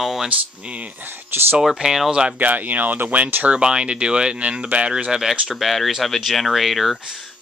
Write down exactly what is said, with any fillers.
And just solar panels. I've got, you know, the wind turbine to do it, and then the batteries, I have extra batteries, I have a generator.